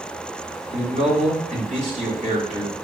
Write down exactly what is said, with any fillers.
You ennoble and bestow character